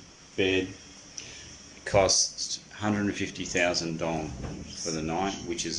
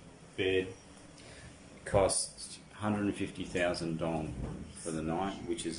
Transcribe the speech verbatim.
bed. It costs one hundred fifty thousand dong for the night, which is